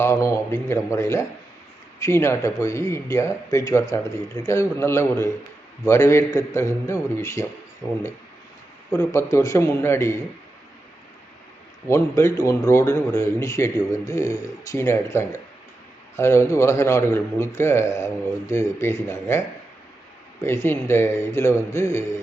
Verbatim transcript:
ஆகணும் அப்படிங்கிற முறையில் சீனாட்ட போய் இந்தியா பேச்சுவார்த்தை நடத்திக்கிட்டு இருக்கு. அது ஒரு நல்ல ஒரு வரவேற்க தகுந்த ஒரு விஷயம். ஒன்று, ஒரு பத்து வருஷம் முன்னாடி ஒன் பெல்ட் ஒன் ரோடுன்னு ஒரு இனிஷியேட்டிவ் வந்து சீனா எடுத்தாங்க. அதில் வந்து உலக நாடுகள் முழுக்க அவங்க வந்து பேசினாங்க. பேசி இந்த இதில் வந்து